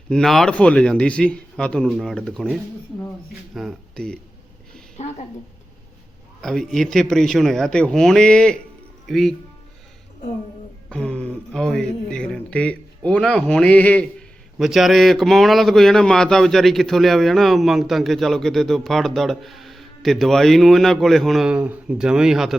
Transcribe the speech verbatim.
ਨਾੜ ਫੁੱਲ ਜਾਂਦੀ ਸੀ। ਆ ਤੁਹਾਨੂੰ ਨਾੜ ਦਿਖਾਉਣੇ। ਹਾਂ ਤੇ ਹਾਂ ਕਰ ਦੇ ਆ ਵੀ ਇੱਥੇ ਆਪਰੇਸ਼ਨ ਹੋਇਆ ਤੇ ਹੁਣ ਇਹ ਵੀ ਓਏ ਦੇਖ ਰਹੇ ਤੇ ਉਹ ਨਾ ਹੁਣ ਇਹ ਵਿਚਾਰੇ ਕਮਾਉਣ ਵਾਲਾ ਤਾਂ ਕੋਈ ਹੈ ਨਾ, ਮਾਤਾ ਵਿਚਾਰੀ ਕਿੱਥੋਂ ਲਿਆਵੇ ਹੈ ਨਾ, ਮੰਗ ਤੰਗ ਕੇ ਚਲੋ ਕਿਤੇ ਤੋਂ ਫੜ ਦੜ ਤੇ ਦਵਾਈ ਨੂੰ ਇਹਨਾਂ ਕੋਲੇ ਹੁਣ ਜਮਾਂ ਹੀ ਹੱਥ